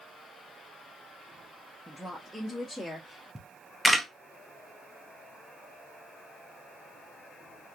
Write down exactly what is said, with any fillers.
He dropped into a chair.